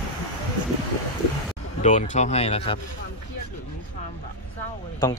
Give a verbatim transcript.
โดนเข้าให้แล้วครับความเครียดหรือมีความแบบเศร้าต้อง